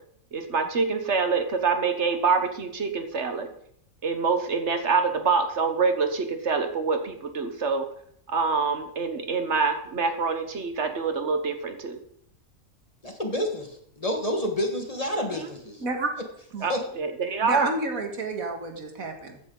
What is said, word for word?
It's my chicken salad because I make a barbecue chicken salad. And most and that's out of the box on regular chicken salad for what people do. So um in in my macaroni and cheese, I do it a little different too. That's a business. Those those are businesses out of businesses. Now, uh, they, they are. Now I'm getting ready to tell y'all what just happened.